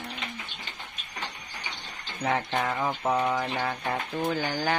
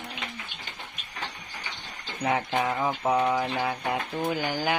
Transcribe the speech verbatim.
Nakaupo, nakatulala.